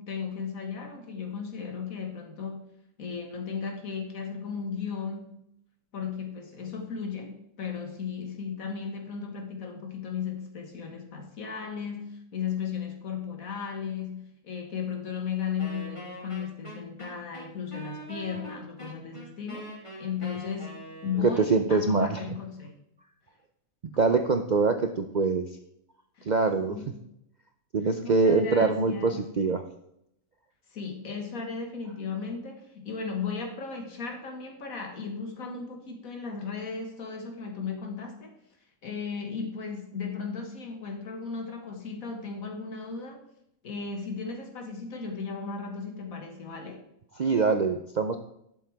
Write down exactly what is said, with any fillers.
tengo que ensayar, aunque yo considero que de pronto eh, no tenga que, que hacer como un guión, porque pues eso fluye, pero sí, sí también de pronto practicar un poquito mis expresiones faciales, mis expresiones corporales, eh, que de pronto no me ganen mis nervios cuando esté sentada y cruce las piernas o cosas de ese estilo. Entonces, Que te voy sientes a mal. cualquier consejo. Dale con toda que tú puedes. Claro, tienes que Muchas entrar muy gracias. positiva. Sí, eso haré definitivamente. Y bueno, voy a aprovechar también para ir buscando un poquito en las redes todo eso que me, tú me contaste. Eh, y pues de pronto si encuentro alguna otra cosita o tengo alguna duda, eh, si tienes espacito, yo te llamo más rato si te parece, ¿vale? Sí, dale, estamos